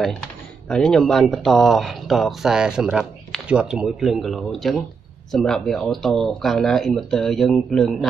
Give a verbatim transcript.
Đây, đây nhóm ban to to xe sầm rập chuột cho mũi phượng của lỗ trứng sầm rập về ô tô càng na inverter dân phượng